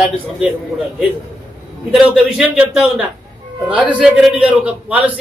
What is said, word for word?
సందేహం కూడా లేదు. ఇక్కడ ఒక విషయం చెప్తా ఉన్నా, రాజశేఖర రెడ్డి గారు ఒక పాలసీ